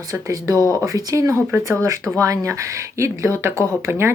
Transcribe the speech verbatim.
відноситись до офіційного працевлаштування і до такого поняття,